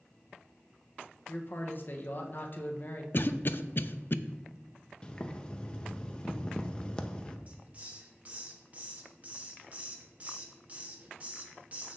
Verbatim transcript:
Your part is that you ought not to have married.